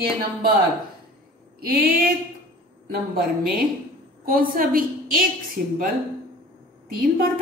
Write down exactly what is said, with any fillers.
ये नंबर एक नंबर में कौन सा भी एक सिंबल तीन बार